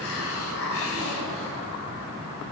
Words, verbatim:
(no speech)